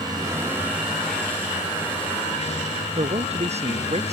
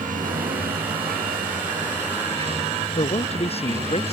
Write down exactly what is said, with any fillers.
We're going to be seeing great